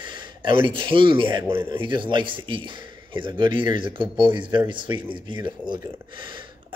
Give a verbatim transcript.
And when he came, he had one of them. He just likes to eat. He's a good eater. He's a good boy. He's very sweet and he's beautiful. Look at him.